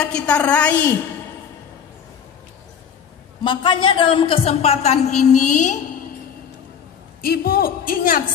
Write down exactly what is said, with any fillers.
kita raih. Makanya dalam kesempatan ini Ibu ingat